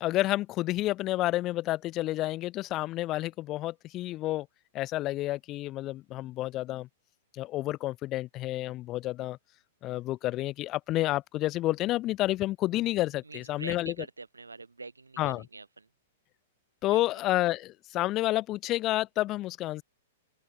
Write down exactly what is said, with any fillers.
अगर हम खुद ही अपने बारे में बताते चले जाएँगे तो सामने वाले को बहुत ही वो ऐसा लगेगा कि मतलब हम बहुत ज़्यादा अ, ओवर कॉन्फिडेंट हैं, हम बहुत ज़्यादा अ, वो कर रहे हैं कि अपने आप को जैसे बोलते हैं ना अपनी तारीफ़ हम खुद ही नहीं कर सकते, सामने ब्रैग वाले नहीं को करते अपने बारे में, ब्रैगिंग नहीं हाँ, करेंगे अपन। तो अ, सामने वाला पूछेगा तब हम उसका आंसर